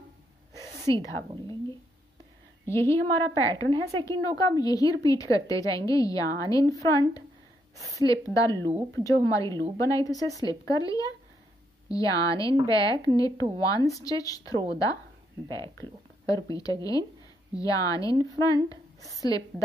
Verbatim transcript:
सीधा बोल लेंगे। यही हमारा पैटर्न है सेकंड रो का। अब यही रिपीट करते जाएंगे। Yarn in front, slip the loop, जो हमारी लूप बनाई थी उसे स्लिप कर लिया। Yarn in back, knit one stitch through the back loop. Repeat again, yarn in front, slip the